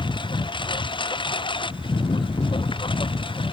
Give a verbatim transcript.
(no speech)